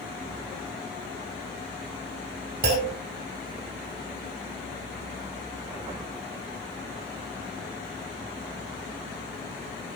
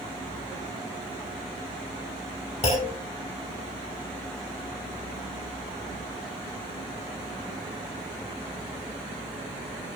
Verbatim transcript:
(no speech)